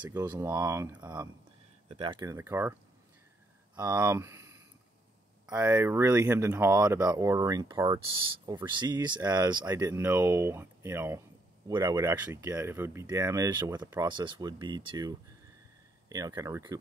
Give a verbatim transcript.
It goes along um, the back end of the car. Um, I really hemmed and hawed about ordering parts overseas, as I didn't know, you know, what I would actually get, if it would be damaged, or what the process would be to, you know, kind of recoup